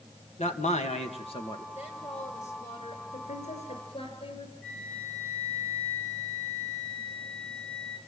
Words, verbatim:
Not mine, I answered somewhat. Then to all the slaughter, the princess had thought they would